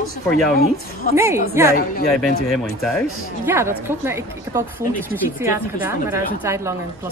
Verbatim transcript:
Voor jou niet? Nee. Ja. Jij, jij bent hier helemaal in thuis? Ja, dat klopt. Nee, ik, ik heb ook Fontis muziektheater gedaan, maar daar is een tijd lang een